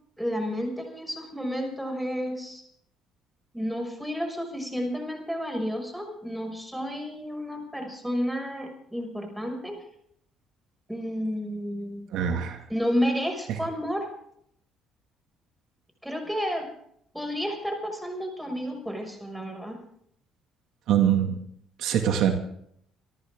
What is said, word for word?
La mente en esos momentos es, no fui lo suficientemente valioso, no soy una persona importante, mm, Ah, no merezco amor. Creo que podría estar pasando tu amigo por eso, la verdad. son situaciones.